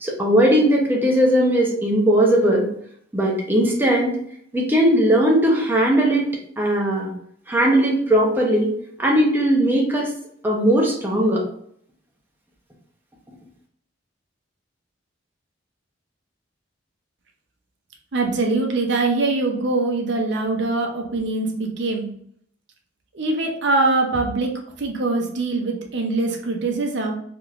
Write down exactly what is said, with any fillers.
So, avoiding the criticism is impossible, but instead, we can learn to handle it, uh, handle it properly, and it will make us uh, more stronger. Absolutely. The higher you go, the louder opinions became. Even uh, public figures deal with endless criticism.